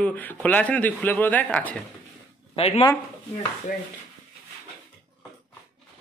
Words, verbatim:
খোলা আছে না, তুই খুলে পরে দেখ আছে। রাইট মম? Yes right.